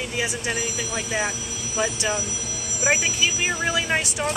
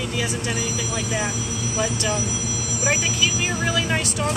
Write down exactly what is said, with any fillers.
He hasn't done anything like that, but um, but I think he'd be a really nice dog.